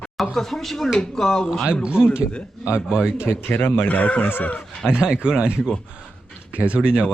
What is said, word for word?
아까 삼십을 놓을까 오십을 놓을까 그랬는데? 아, 뭐 개, 계란말이 나올 뻔했어요. 아니 아니 그건 아니고 개소리냐고.